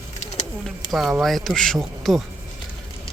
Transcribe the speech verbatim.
বাবা এত শক্ত।